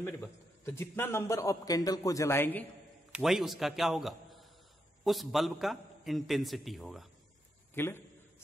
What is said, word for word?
मेरी बात, तो जितना नंबर ऑफ कैंडल को जलाएंगे वही उसका क्या होगा, उस बल्ब का इंटेंसिटी होगा। क्लियर?